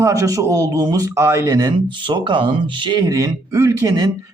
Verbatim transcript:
parçası olduğumuz ailenin, sokağın, şehrin, ülkenin